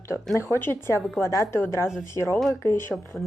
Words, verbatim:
Тобто не хочеться викладати одразу всі ролики, щоб вони